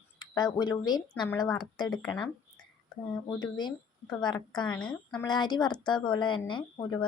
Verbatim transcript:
അപ്പോൾ ഉലുവയും നമ്മൾ വറുത്തെടുക്കണം. ഉലുവയും ഇപ്പോൾ വറക്കാണ്. നമ്മൾ അരി വറുത്ത പോലെ തന്നെ ഉലുവ